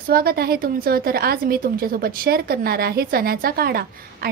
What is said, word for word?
स्वागत आहे तुमचं। तर आज मी तुमच्यासोबत शेअर करणार आहे चण्याचा काढा।